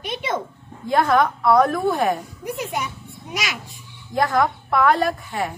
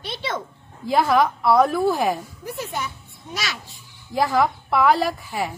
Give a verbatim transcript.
potato. यह आलू है. This is a spinach. यह पालक है.